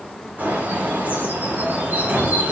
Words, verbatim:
(no speech)